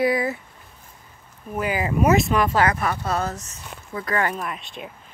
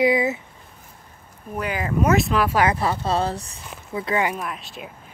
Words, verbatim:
here where more small flower pawpaws were growing last year.